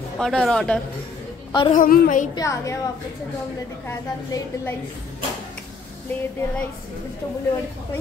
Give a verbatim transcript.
order order और हम वहीं पे आ गए वापस से जो हमने दिखाया था ले डिलाइस ले डिलाइस तो बोले